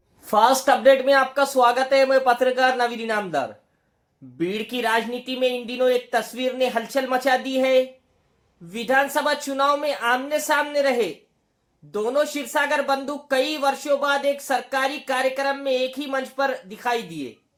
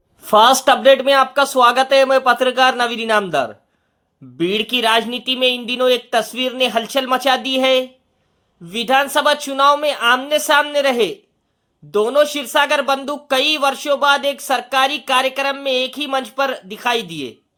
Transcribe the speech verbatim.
Fast update में आपका स्वागत है। मैं पत्रकार नवीन इनामदार। बीड़ की राजनीति में इन दिनों एक तस्वीर ने हलचल मचा दी है। विधानसभा चुनाव में आमने सामने रहे दोनों क्षीरसागर बंधु कई वर्षों बाद एक सरकारी कार्यक्रम में एक ही मंच पर दिखाई दिए।